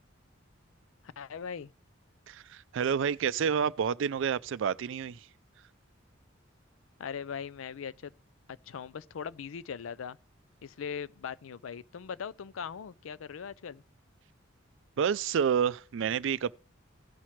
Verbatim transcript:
हाय भाई। हेलो भाई, कैसे हो आप? बहुत दिन हो गए, आपसे बात ही नहीं हुई। अरे भाई मैं भी अच्छा अच्छा हूँ, बस थोड़ा बिजी चल रहा था, इसलिए बात नहीं हो पाई। तुम बताओ, तुम कहाँ हो, क्या कर रहे हो आजकल? बस अ, मैंने भी एक